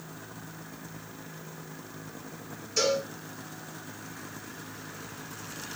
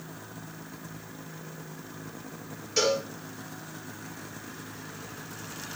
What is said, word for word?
(no speech)